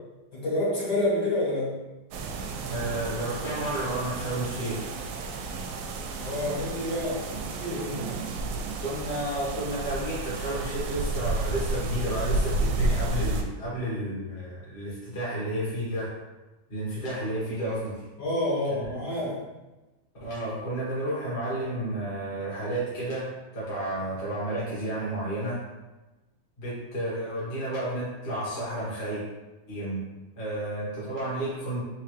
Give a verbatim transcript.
انت جربت سفاري قبل كده ولا لا؟ آه، جربتها مرة وأنا شغال فيه. اه قول لي بقى احكي لي. كنا كنا خارجين كانت شرم الشيخ لسه لسه جديدة بقى، لسه بتبتدي قبل ال... قبل ال... الافتتاح اللي هي فيه ده، الانفتاح اللي هي فيه ده قصدي. اه اه كان معاك. اه كنا بنروح يا معلم آه، رحلات كده تبع تبع مراكز يعني معينة، بتودينا بقى بنطلع الصحراء نخيم. آه، انت طبعا ليك في